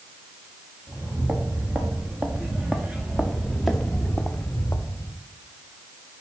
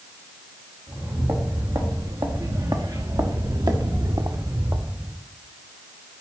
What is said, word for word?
(no speech)